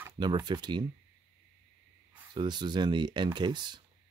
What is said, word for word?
number fifteen. So this was in the end case.